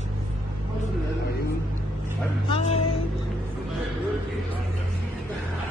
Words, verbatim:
Hi.